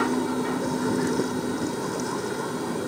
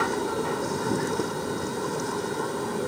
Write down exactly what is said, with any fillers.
(no speech)